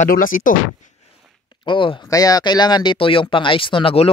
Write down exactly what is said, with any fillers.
madulas ito. Oo, kaya kailangan dito yung pang ice no na gulong.